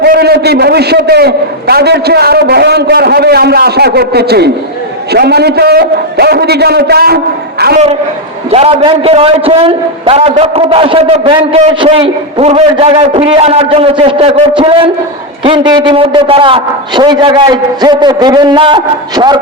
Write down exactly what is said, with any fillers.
পরিণতি ভবিষ্যতে তাদের চেয়ে আরো ভয়ঙ্কর হবে আমরা আশা করতেছি। সম্মানিত তৌহিদি জনতা, আমার যারা ব্যাংকে রয়েছেন তারা দক্ষতার সাথে ব্যাংকে সেই পূর্বের জায়গায় ফিরিয়ে আনার জন্য চেষ্টা করছিলেন, কিন্তু ইতিমধ্যে তারা সেই জায়গায় যেতে দেবেন না। সরকার